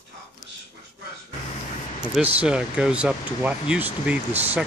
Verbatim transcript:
Well, this uh, goes up to what used to be the second